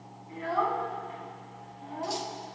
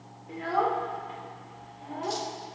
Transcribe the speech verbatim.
Hello? Hello?